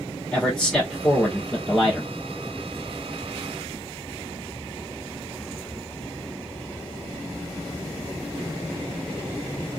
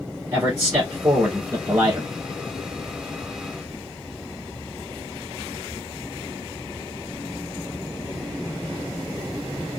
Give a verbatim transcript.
Everett stepped forward and flipped the lighter.